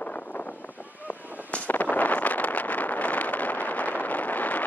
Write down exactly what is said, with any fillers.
(no speech)